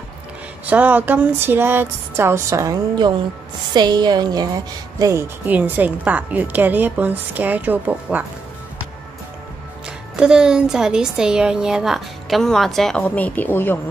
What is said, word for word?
所以我今次咧就想用四樣嘢嚟完成八月嘅呢一本 schedule book 啦。噔噔，就係呢四樣嘢啦。咁或者我未必會用